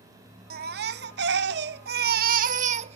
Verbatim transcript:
(no speech)